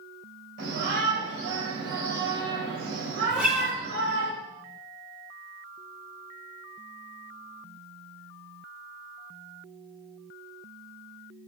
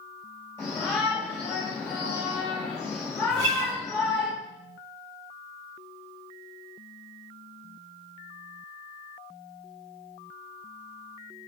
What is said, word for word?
(no speech)